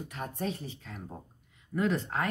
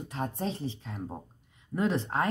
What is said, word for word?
tatsächlich keinen Bock. Nur das eine